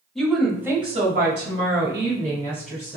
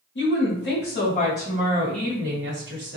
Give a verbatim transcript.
You wouldn't think so by tomorrow evening, Esther said.